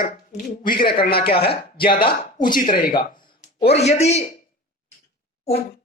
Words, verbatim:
विक्रय करना क्या है, ज्यादा उचित रहेगा। और यदि